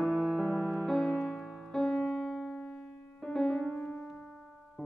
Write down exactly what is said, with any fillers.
(no speech)